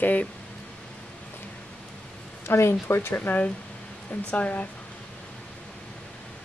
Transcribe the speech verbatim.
landscape. I mean portrait mode. And sorry, I